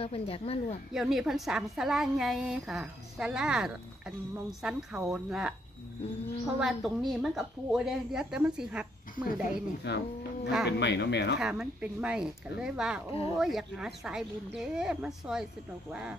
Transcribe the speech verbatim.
เพิ่นอยากมารวมเดี๋ยวนี้เพิ่นสร้างศาลาใหญ่ค่ะศาลาอันมองสันเขาละเพราะว่าตรงนี้มันกับผู้เด้เดี๋ยวแต่มันสิหักมือใดเนี่ยมันเป็นไม้เนาะแม่เนาะค่ะมันเป็นไม้ก็เลยว่าโอ้ยอยากหาสายบุญเด้มาซอยสนุกว่า